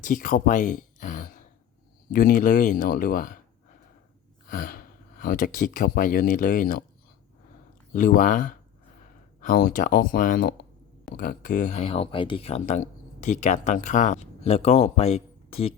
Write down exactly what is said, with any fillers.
คลิกเข้าไปอ่าอยู่นี่เลยเนาะหรือว่าอ่าเราจะคลิกเข้าไปอยู่นี่เลยเนาะหรือว่าเราจะออกมาเนาะก็คือให้เราไปที่การตั้งที่การตั้งค่าแล้วก็ไปที่